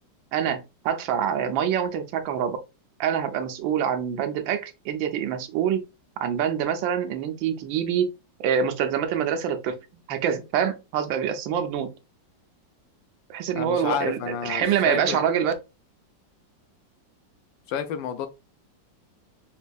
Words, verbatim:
انا هدفع ميه وانت هتدفع كهرباء. انا هبقى مسؤول عن بند الاكل، انت هتبقي مسؤول عن بند مثلا ان انت تجيبي آه، مستلزمات المدرسه للطفل، هكذا. فاهم؟ خلاص بقى بيقسموها بنود، بحيث ان انا هو مش الو- عارف، ال- انا الحمل ما شايف يبقاش على الراجل بس. شايف الموضوع